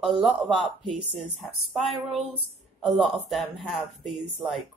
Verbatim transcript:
a lot of art pieces have spirals. A lot of them have these like